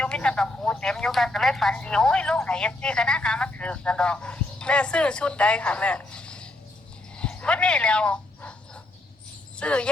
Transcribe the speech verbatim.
อยู่มิตรกับปูเต็มอยู่กันก็เลยฝันดีโอ้ยลูกไหนเอฟซีก็น่าการมาถือกันดอกแม่ซื้อชุดใดค่ะแม่ชุดนี้แล้วซื้อ